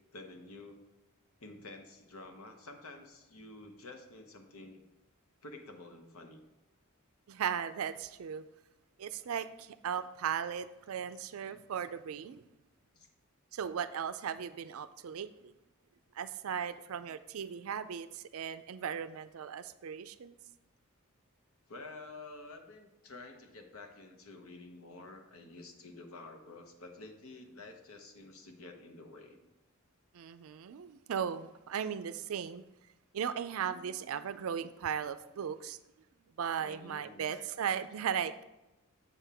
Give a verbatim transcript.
than a new, intense drama. Sometimes you just need something predictable and funny. Yeah, that's true. It's like a palate cleanser for the brain. So, what else have you been up to lately? Aside from your T V habits and environmental aspirations? Well, I've been trying to get back into reading more. I used to devour books, but lately life just seems to get in the way. Mm-hmm. Oh, I mean the same. You know, I have this ever growing pile of books by my bedside that I